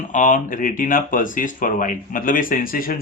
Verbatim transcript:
on retina persist for a while. मतलब ये sensation